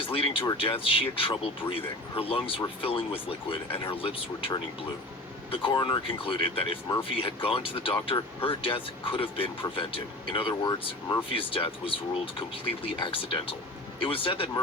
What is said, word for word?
Leading to her death, she had trouble breathing. Her lungs were filling with liquid and her lips were turning blue. The coroner concluded that if Murphy had gone to the doctor, her death could have been prevented. In other words, Murphy's death was ruled completely accidental. It was said that Murphy